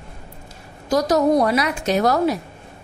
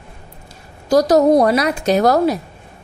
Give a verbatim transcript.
તો તો હું અનાથ કહેવાઉં ને.